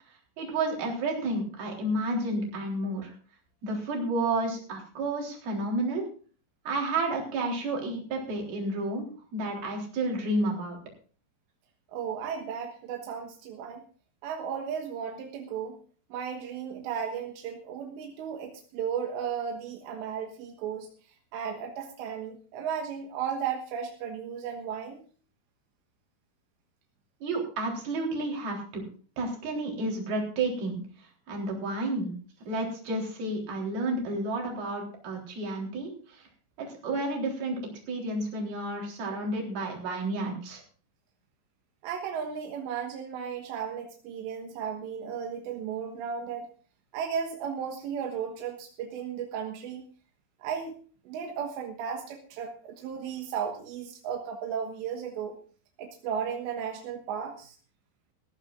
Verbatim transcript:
It was everything I imagined and more. The food was, of course, phenomenal. I had a cashew e pepe in Rome that I still dream about. Oh, I bet that sounds divine. I've always wanted to go. My dream Italian trip would be to explore uh, the Amalfi Coast and uh, Tuscany. Imagine all that fresh produce and wine. You absolutely have to. Tuscany is breathtaking. And the wine. Let's just say I learned a lot about uh, Chianti. It's a very different experience when you're surrounded by vineyards. I can only imagine my travel experience have been a little more grounded. I guess uh, mostly a road trips within the country. I did a fantastic trip through the southeast a couple of years ago, exploring the national parks.